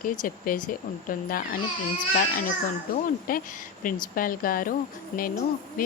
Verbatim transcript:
చెప్పేసి ఉంటుందా అని ప్రిన్సిపాల్ అనుకుంటూ ఉంటే ప్రిన్సిపాల్ గారు నేను